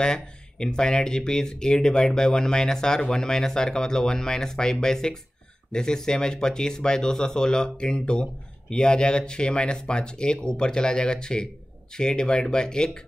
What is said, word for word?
है infinite GP is a divide by one minus are, one minus are का मतलब one minus five by six, this is same as पच्चीस by दो सौ सोलह into ये आ जाएगा छः माइनस पाँच एक, ऊपर चला जाएगा छः, छः डिवाइड बाई एक